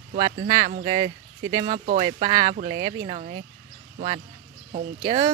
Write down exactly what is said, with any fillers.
วัดน้ำก็สิได้มาปล่อยปลาผู้เล่พี่น้องวัดหงเจิ้ง